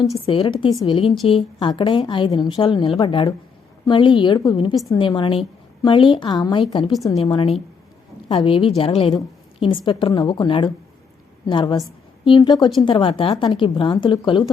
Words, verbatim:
నుంచి సిగరెట్ తీసి వెలిగించి అక్కడే ఐదు నిమిషాలు నిలబడ్డాడు. మళ్లీ ఏడుపు వినిపిస్తుందేమోనని, మళ్లీ ఆ అమ్మాయి కనిపిస్తుందేమోనని. అవేవీ జరగలేదు. ఇన్స్పెక్టర్ నవ్వుకున్నాడు. నర్వస్. ఇంట్లోకి వచ్చిన తర్వాత తనకి భ్రాంతులు కలుగుతూ